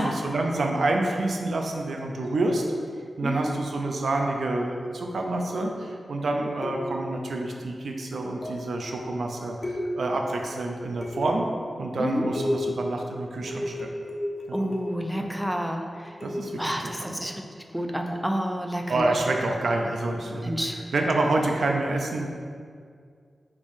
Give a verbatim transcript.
so langsam einfließen lassen, während du rührst. Und dann hast du so eine sahnige Zuckermasse und dann äh, kommen natürlich die Kekse und diese Schokomasse äh, abwechselnd in der Form und dann musst du das über Nacht in den Kühlschrank stellen. Ja, Oh, lecker. das ist wirklich Ah, das hört super. sich richtig gut an. Oh, Oh, lecker. er schmeckt auch geil. Also, ich Mensch. werde aber heute keinen mehr essen.